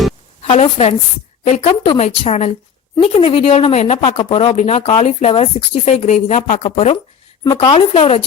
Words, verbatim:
Hello friends, welcome to my channel. இன்னைக்கு இந்த வீடியோவில் நம்ம என்ன பார்க்க போறோம் அப்படின்னா காலிஃபிளவர் சிக்ஸ்டி ஃபைவ் கிரேவி தான் பார்க்க போறோம். நம்ம காலிஃபிளவர்